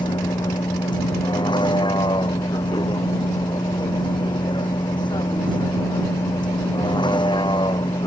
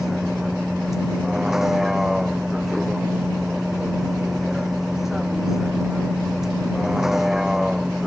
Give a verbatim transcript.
(no speech)